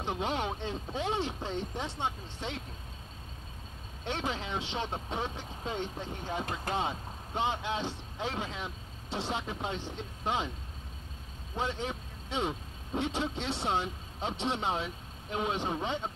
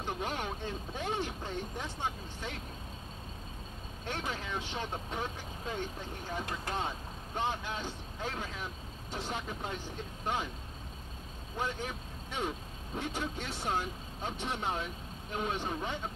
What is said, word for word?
alone and only faith, that's not going to save you. Abraham showed the perfect faith that he had for God. God asked Abraham to sacrifice his son. What did Abraham do? He took his son up to the mountain and was right